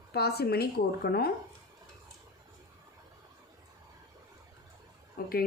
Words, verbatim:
பாசிமணி கோர்க்கணும். Okay,